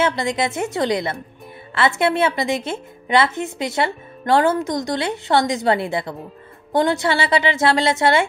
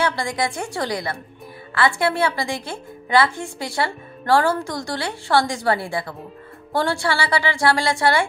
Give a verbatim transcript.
আপনাদের কাছে চলে এলাম। আজকে আমি আপনাদেরকে রাখি স্পেশাল নরম তুলতুলে সন্দেশ বানিয়ে দেখাবো। কোনো ছানা কাটার ঝামেলা ছাড়াই